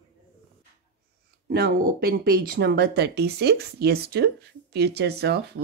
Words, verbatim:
Now open page number thirty-six. Yes to futures of